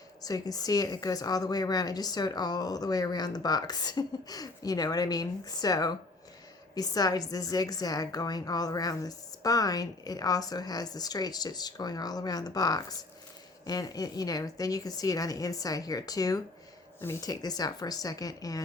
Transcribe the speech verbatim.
So you can see it, it goes all the way around. I just sewed all the way around the box. You know what I mean? So besides the zigzag going all around the spine, it also has the straight stitch going all around the box. And, it, you know, then you can see it on the inside here too. Let me take this out for a second and